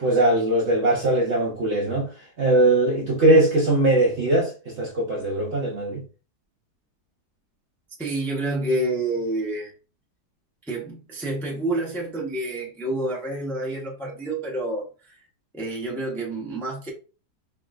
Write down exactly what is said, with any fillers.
pues a los del Barça les llaman culés, ¿no? El, ¿y tú crees que son merecidas estas Copas de Europa del Madrid? Sí, yo creo que, que se especula, ¿cierto? Que, que hubo arreglos ahí en los partidos, pero eh, yo creo que más que